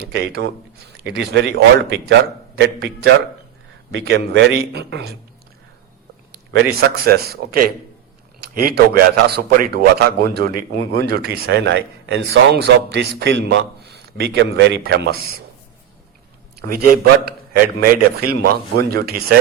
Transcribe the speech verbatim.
Okay, it, it is very old picture. That picture became very very success. Okay, hit हो गया था, super hit हुआ था, गूंज गूंज उठी शहनाई, and songs of this film became very famous. Vijay Bhatt had made a film, Gunj Uthi Shehnaai.